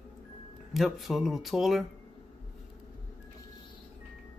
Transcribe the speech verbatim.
Yep, so a little taller.